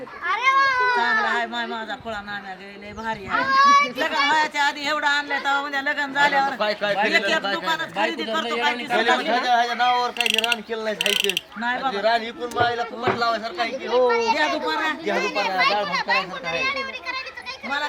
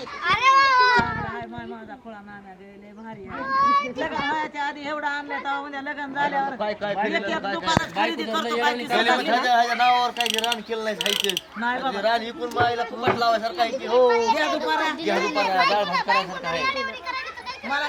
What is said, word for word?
चांगला आहे माय माझा खोळा नाम्या गेले भारी आहे. लग्न व्हायच्या आधी एवढं आणलं तर म्हणजे लग्न झाल्यावर काय काय दुकानात खरेदी करतो काय नावावर काही रान केलं नाही खायचे नाही बाबा रान इकून मायला कुमट लावायसारखं आहे की हो घ्या दुपारा घ्या दुपारा डाळ भात करायसारखं आहे. मला